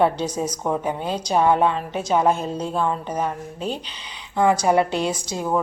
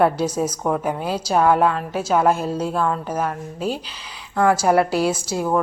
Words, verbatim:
Cut చేసేసుకోవటమే. చాలా అంటే చాలా హెల్తీగా ఉంటుందండి, చాలా టేస్టీ కూడా.